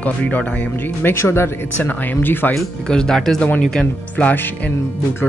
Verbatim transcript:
discovery dot I M G. Make sure that it's an I M G file because that is the one you can flash in bootloader.